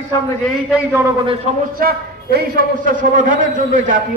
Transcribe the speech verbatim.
সামনে যে এইটাই জনগণের সমস্যা, এই সমস্যা সমাধানের জন্য জাতীয়